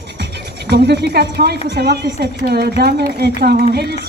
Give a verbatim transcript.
Donc depuis quatre ans, il faut savoir que cette euh, dame est en rémission.